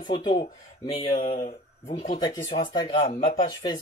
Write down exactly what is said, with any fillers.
photo, mais euh, vous me contactez sur Instagram, ma page Facebook.